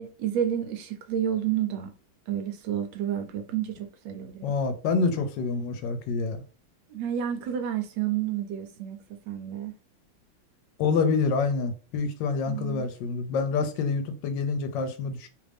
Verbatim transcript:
İzel'in ışıklı yolunu da öyle slow reverb yapınca çok güzel oluyor. Aa, ben de çok seviyorum o şarkıyı ya. Ha, yankılı versiyonunu mu diyorsun yoksa sen de? Olabilir aynen. Büyük ihtimal yankılı versiyonudur. Ben rastgele YouTube'da gelince karşıma düş